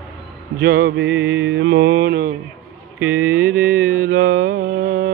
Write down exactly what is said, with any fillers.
যবে মন কেড়ে